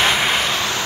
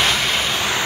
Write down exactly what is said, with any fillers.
(no speech)